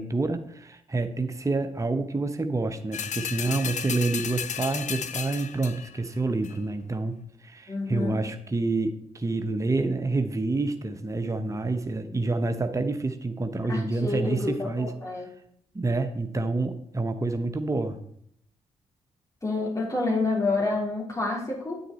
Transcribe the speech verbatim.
leitura é, tem que ser algo que você goste, né? Porque senão você lê ali duas páginas, três páginas e pronto, esqueceu o livro, né? Então, eu Uhum. acho que, que ler, né, revistas, né, jornais, eh, e jornais está até difícil de encontrar hoje em dia, não sei nem se Artigos, faz, é. né? Então, é uma coisa muito boa. Sim, eu tô lendo agora um clássico